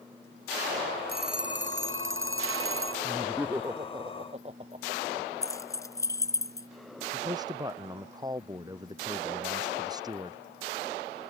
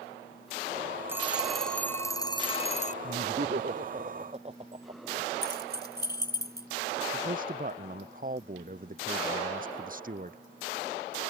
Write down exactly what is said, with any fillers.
He placed a button on the call board over the table and asked for the steward.